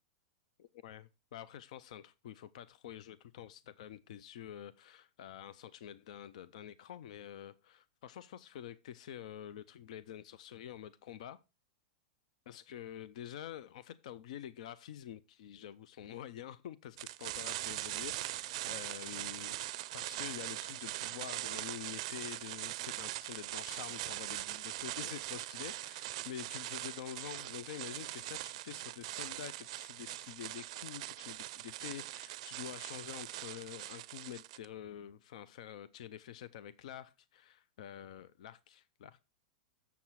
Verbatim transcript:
Ouais. Bah après, je pense que c'est un truc où il faut pas trop y jouer tout le temps parce que t'as quand même tes yeux euh, à un centimètre d'un d'un d'un écran. Mais euh, franchement, je pense qu'il faudrait que t'essaies euh, le truc Blades and Sorcery en mode combat. Parce que déjà, en fait, t'as oublié les graphismes qui, j'avoue, sont moyens parce que c'est pas encore assez évolué. Euh, parce qu'il y a le truc de pouvoir, de manier une épée, de, tu sais, t'as l'impression d'être en charme, t'envoies des boules de feu, c'est trop stylé. Mais tu le faisais dans le vent. Donc là, imagine que ça, tu fais sur des soldats, que tu fais défiler des coups, que tu mets des coups d'épée, tu dois changer entre euh, un coup, mettre tes, euh, enfin, faire euh, tirer des fléchettes avec l'arc, euh, l'arc, l'arc.